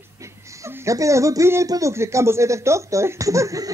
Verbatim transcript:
Kapitän, wo bin ich Produkte? Campus, er ist Doktor.